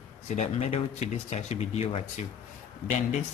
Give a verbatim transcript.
So that middle to this text should be D over two. Then this